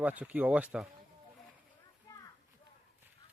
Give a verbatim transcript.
পাচ্ছ কি অবস্থা।